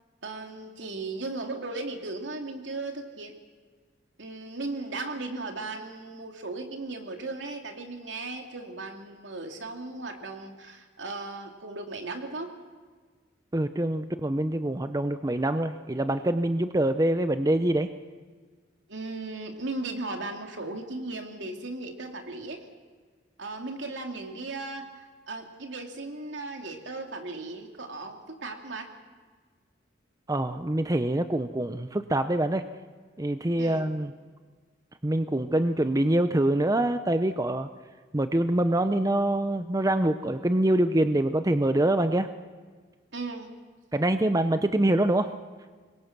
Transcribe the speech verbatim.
Ờ, chỉ dừng ở mức độ lên ý tưởng thôi, mình chưa thực hiện. Ừm, mình đã còn định hỏi bạn một số cái kinh nghiệm ở trường đấy, tại vì mình nghe trường của bạn mở xong hoạt động ờ, cũng được mấy năm đúng không? Ừ, trường trường của mình thì cũng hoạt động được mấy năm rồi. Ý là bạn cần mình giúp đỡ về cái vấn đề gì đấy? Ừm, mình định hỏi bạn một số cái kinh nghiệm để xin giấy tờ pháp lý ấy. Ờ, mình cần làm những cái ờ, ờ, cái việc xin ờ, giấy tờ pháp lý có phức tạp không bạn? Ờ, mình thấy nó cũng cũng phức tạp đấy bạn ơi. Thì, thì ờ, Ừ. mình cũng cần chuẩn bị nhiều thứ nữa, tại vì có mở trường mầm non thì nó nó ràng buộc có cần nhiều điều kiện để mà có thể mở được đó bạn kia. Ừ. Cái này thì bạn bạn chưa tìm hiểu luôn đúng không?